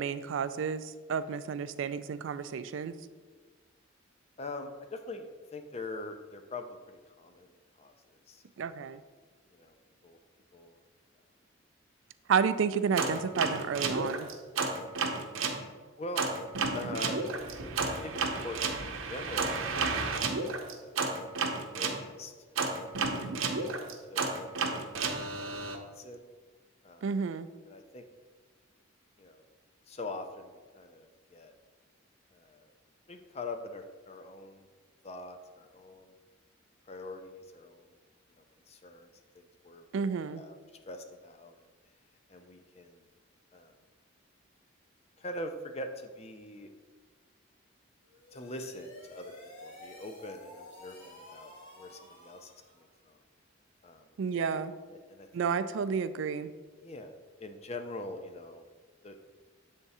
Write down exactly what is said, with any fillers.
main causes of misunderstandings in conversations? Um, I definitely think they're they're probably pretty common causes. Um, Okay. you know, people people How do you think you can identify them early on? well, um, I think it's important in general to be raised um, to not gossip, um, Mm-hmm. and I think you know so often we kind of get uh, maybe caught up in our, our own thoughts and our own priorities, our own you know concerns and things we're worried about, Mm-hmm. stressed about, and and we can um, kind of forget to be to listen to other people and be open and observant about where somebody else is coming from. Um, Yeah. a- and I No, think, I totally agree. yeah, in general, you know, the